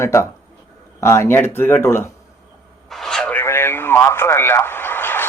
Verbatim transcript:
കേട്ടോ. ആ ഇനി അടുത്തത് കേട്ടോളൂ. ശബരിമലയിൽ മാത്രമല്ല